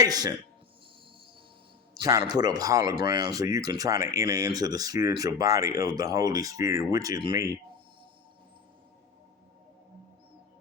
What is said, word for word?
trying to put up holograms so you can try to enter into the spiritual body of the Holy Spirit, which is me.